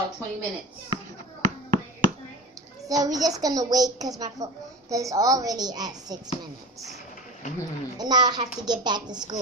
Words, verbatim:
About twenty minutes. So we're just gonna wait because my phone, because it's already at six minutes, mm-hmm. and now I have to get back to school.